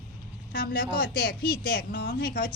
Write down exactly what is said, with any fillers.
ทำแล้วก็แจกพี่แจกน้องให้เขา